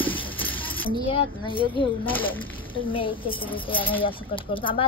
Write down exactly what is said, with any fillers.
आणि या ना यो घेऊन आलं तर मी एक एक आणि असं कट करतो.